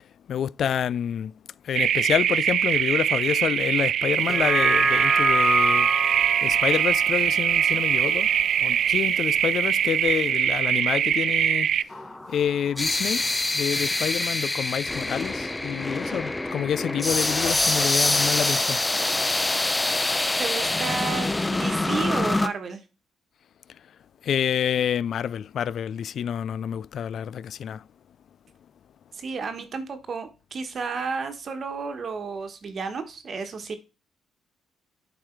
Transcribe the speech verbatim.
Me gustan, en especial, por ejemplo, mi película favorita es la de Spider-Man, la de, de Into the Spider-Verse, creo que si, si no me equivoco. Sí, Into the Spider-Verse, que es de, de la, la animada que tiene eh, Disney, de, de Spider-Man con Miles Morales. Y eso, como que ese tipo de películas como que me llaman más la atención. ¿Te gusta D C o Marvel? Eh, Marvel, Marvel, D C no, no, no me gusta la verdad casi nada. Sí, a mí tampoco. Quizás solo los villanos, eso sí.